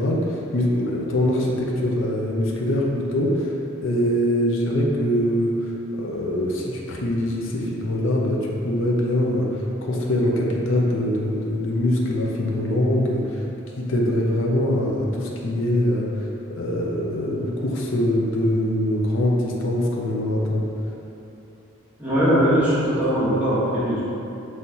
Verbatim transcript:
Dans l'architecture euh, musculaire plutôt, et je dirais que euh, si tu privilégies ces fibres-là, bah, tu pourrais bien construire un capital de, de, de, de muscles à fibres longues qui t'aiderait vraiment à, à tout ce qui est euh, course de grande distance comme le marathon. Ouais, ouais, je suis totalement d'accord. Après,